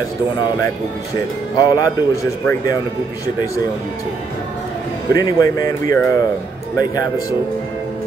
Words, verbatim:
That's doing all that goofy shit. All I do is just break down the goofy shit they say on YouTube. But anyway, man, we are uh, Lake Havasu.